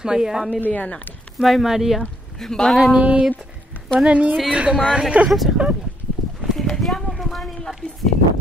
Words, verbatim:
My yeah. family and I. Bye, Maria. Bye. Buonanotte. Buonanotte. See you domani. Ci vediamo domani in la piscina.